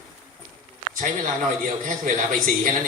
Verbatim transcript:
ใช้เวลาหน่อยเดียวแค่เวลาไปสีแค่นั้น